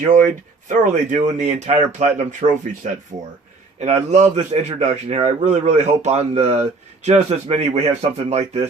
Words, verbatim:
enjoyed thoroughly doing the entire Platinum Trophy set for. And I love this introduction here. I really, really hope on the Genesis Mini we have something like this.